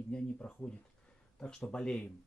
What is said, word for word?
дня не проходит. Так что болеем.